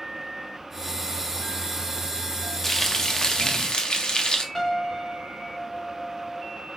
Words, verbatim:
(no speech)